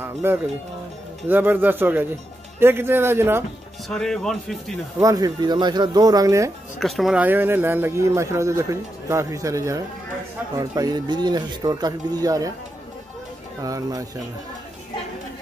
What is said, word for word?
हाँ बिल्कुल जी जबरदस्त हो गया जी। ये कितने का जनाब? सर एक सौ पचास ना एक सौ पचास का माशाल्लाह। दो रंग ने कस्टमर आए हुए ने, लाइन लगी है माशाल्लाह से। देखो जी काफ़ी सारे जो है और भाई बिजी ने स्टोर काफ़ी बिजी जा रहे हैं और माशाल्लाह